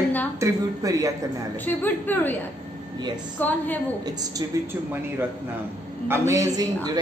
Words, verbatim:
Tribute पे react करने वाले ट्रिब्यूट पे रिएक्ट यस कौन है वो? It's tribute to Mani Ratnam, amazing